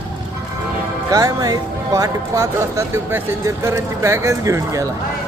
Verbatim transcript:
काय माहित पहाटे पाच वाजता तो पॅसेंजर करंटची बॅगच घेऊन गेला.